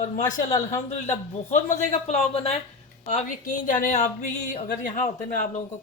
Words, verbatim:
और माशाल्लाह अल्हम्दुलिल्लाह बहुत मज़े का पुलाव बना है। आप यकीन जाने आप भी अगर यहाँ होते मैं आप लोगों को